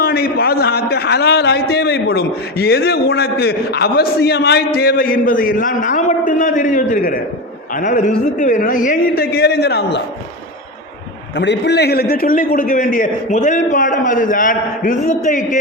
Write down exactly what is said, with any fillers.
ஈமானை பாதுகாக்க ஹலாலாய் தேவைப்படும். எது உனக்கு அவசியமாய் தேவை என்பதை எல்லாம் நான் மட்டும்தான் தெரிஞ்சு வச்சிருக்கிறேன். அதனால ரிஸ்க் வேணும்னா என்கிட்ட கேளுங்கிற அல்லாஹ். நம்முடைய பிள்ளைகளுக்கு சொல்லிக் கொடுக்க வேண்டிய முதல் பாடம் அதுதான். ரிஸ்கை